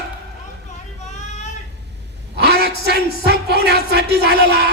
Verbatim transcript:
आरक्षण संपवण्यासाठी झालेला